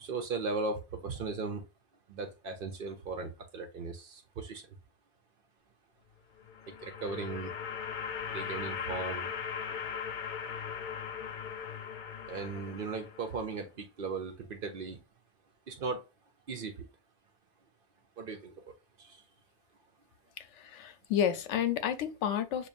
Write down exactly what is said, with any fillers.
shows a level of professionalism that's essential for an athlete in his position, like recovering, regaining form, and you know, like performing at peak level repeatedly. It's not easy feat. What do you think about it? Yes, and I think part of